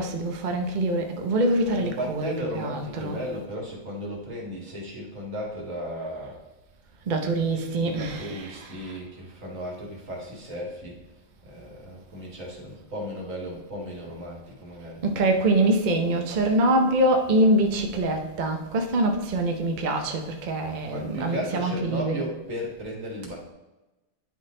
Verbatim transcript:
Se devo fare anche lì, ecco, volevo evitare le code più che altro. È bello, però se quando lo prendi sei circondato da... Da turisti. Da turisti che fanno altro che farsi selfie, eh, comincia a essere un po' meno bello, un po' meno romantico magari. Ok, quindi mi segno Cernobbio in bicicletta. Questa è un'opzione che mi piace perché siamo anche lì. Cernobbio per prendere il bar.